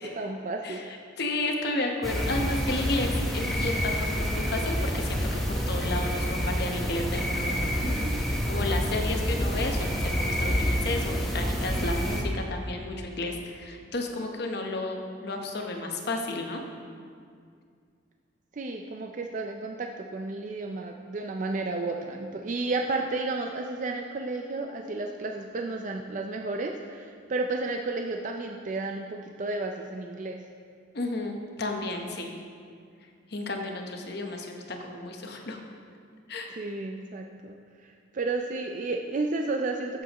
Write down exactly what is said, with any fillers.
Tan fácil. Sí, estoy de acuerdo. Antes que el inglés es y es también como muy fácil porque siento que por todos lados nos bombardean inglés de Ujú. como las series que uno ve suelen ser como estadounidenses o británicas, la música también mucho inglés. Entonces, como que uno lo lo absorbe más fácil, ¿no? Sí, como que estás en contacto con el idioma de una manera u otra. Ento- Y aparte, digamos, así sea en el colegio, así las clases pues no sean las mejores, pero pues en el colegio también te dan un poquito de bases en inglés. Ujú, también, sí. En cambio, en otros idiomas, si uno está como muy solo. Sí, exacto. Pero sí, y es eso, o sea, siento